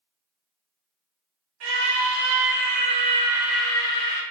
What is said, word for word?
(no speech)